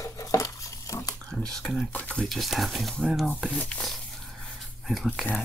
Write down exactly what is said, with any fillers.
I'm just gonna quickly just have a little bit. I look at